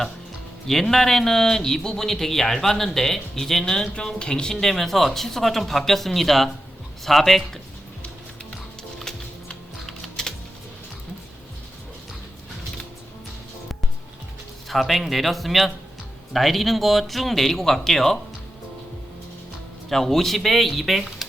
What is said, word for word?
옛날에는 이 부분이 되게 얇았는데 이제는 좀 갱신되면서 치수가 좀 바뀌었습니다. 사백 사백 내렸으면 내리는 거 쭉 내리고 갈게요. 자, 오십에 이백